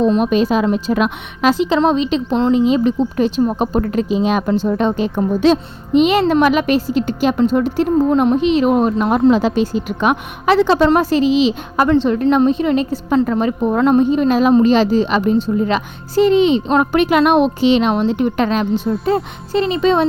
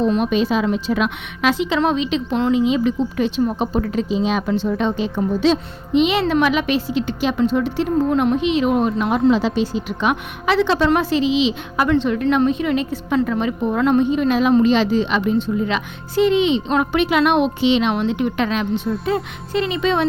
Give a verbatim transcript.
கோவமாக பேச ஆரம்பிச்சிடுறான். நான் சீக்கிரமாக வீட்டுக்கு போகணும், நீங்கள் இப்படி கூப்பிட்டு வச்சு மொக்க போட்டுட்ருக்கீங்க அப்படின்னு சொல்லிட்டு அவள் கேட்கும்போது, நீ ஏன் இந்த மாதிரிலாம் பேசிக்கிட்டு இருக்கே அப்படின்னு சொல்லிட்டு திரும்பவும் நம்ம ஹீரோ ஒரு நார்மலாக தான் பேசிகிட்டு இருக்கான். அதுக்கப்புறமா சரி அப்படின்னு சொல்லிட்டு நம்ம ஹீரோயினை கிஸ் பண்ணுற மாதிரி போகிறோம். நம்ம ஹீரோயின் அதெல்லாம் முடியாது அப்படின்னு சொல்லிடுறா. சரி உனக்கு பிடிக்கலன்னா ஓகே நான் வந்துட்டு விட்டுறேன் அப்படின்னு சொல்லிட்டு, சரி நீ போய் வந்து